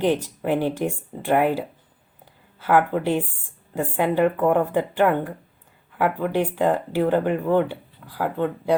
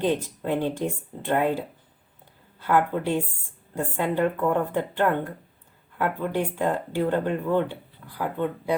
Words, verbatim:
gauge when it is dried. Hardwood is the central core of the trunk. Hardwood is the durable wood. Hardwood